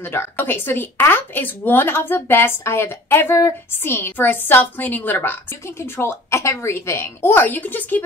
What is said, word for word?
in the dark. Okay, so the app is one of the best I have ever seen for a self-cleaning litter box. You can control everything, or you can just keep it